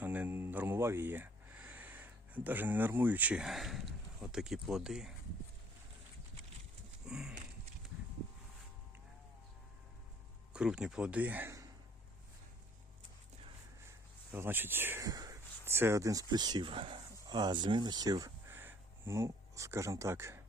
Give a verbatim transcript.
а не нормував її. Навіть не нормуючи отакі плоди. Крупні плоди. Значить, це один з плюсів. А з мінусів, ну, скажімо так,